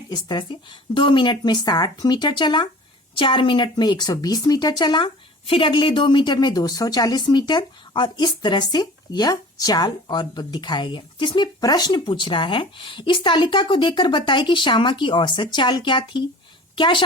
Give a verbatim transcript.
इस तरह से दो मिनट में साठ मीटर चला, चार मिनट में एक सौ बीस मीटर चला, फिर अगले दो मीटर में दो सौ चालीस मीटर, और इस तरह से यह चाल और दिखाया गया। जिसमें प्रश्न पूछ रहा है, इस तालिका को देखकर बताइए कि श्यामा की औसत चाल क्या थी। क्या